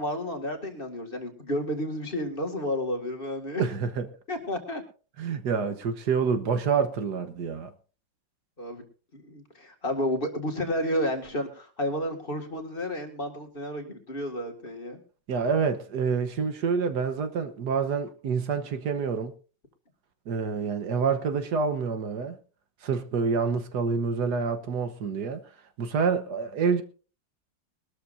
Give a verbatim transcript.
var olan nereden inanıyoruz? Yani görmediğimiz bir şey nasıl var olabilir yani? Ya çok şey olur. Başa artırlardı ya. Abi, abi bu, bu senaryo yani şu an hayvanların konuşmadığı senaryo en mantıklı senaryo gibi duruyor zaten ya. Ya evet. E, şimdi şöyle ben zaten bazen insan çekemiyorum. E, yani ev arkadaşı almıyorum eve. Sırf böyle yalnız kalayım özel hayatım olsun diye. Bu sefer ev